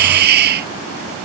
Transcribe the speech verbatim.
(no speech)